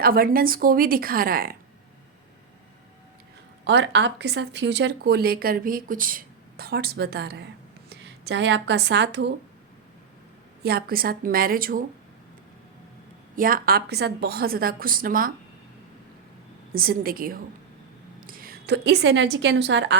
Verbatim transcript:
Abundance को भी दिखा रहा है और आपके साथ फ्यूचर को लेकर भी कुछ थॉट्स बता रहा है। चाहे आपका साथ हो या आपके साथ मैरिज हो या आपके साथ बहुत ज़्यादा खुशनुमा ज़िंदगी हो, तो इस एनर्जी के अनुसार